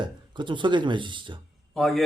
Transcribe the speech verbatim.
그것 좀 소개 좀 해주시죠. 아, 예.